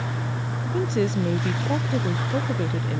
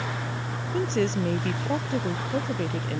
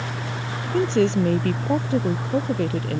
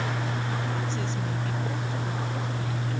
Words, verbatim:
Quizzes may be practical- cultivated in